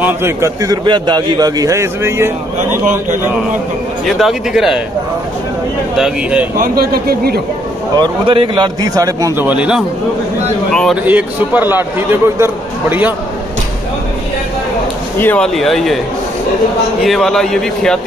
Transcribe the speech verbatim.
पाँच सौ इकतीस रुपया दागी बागी है इसमें। ये ये दागी दिख रहा है, दागी है। और उधर एक लाट थी साढ़े पाँच सौ वाली ना, और एक सुपर लाट थी देखो इधर बढ़िया, ये वाली है। ये ये वाला ये भी ख्याति